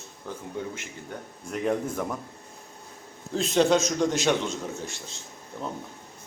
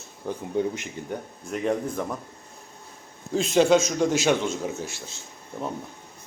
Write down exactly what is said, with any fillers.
Bakın böyle bu şekilde. Bize geldiği zaman üç sefer şurada deşarj olacak arkadaşlar. Tamam mı?